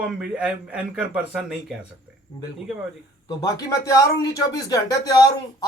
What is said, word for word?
हम anchor person नहीं कह सकते। ठीक है बाबा जी। तो बाकी मैं तैयार हूँ, चौबीस घंटे तैयार हूँ।